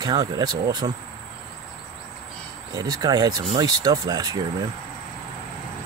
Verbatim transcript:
calico. That's awesome. Yeah, this guy had some nice stuff last year, man.